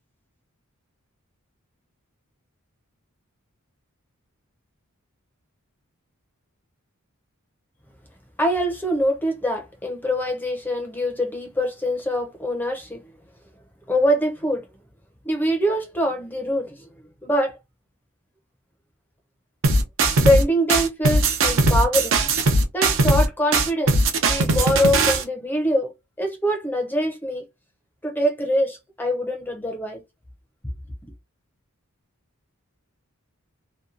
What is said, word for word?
I also noticed that improvisation gives a deeper sense of ownership over the food. The videos taught the rules, but bending them feels empowering. That short confidence we borrow from the video is what nudges me to take risks I wouldn't otherwise.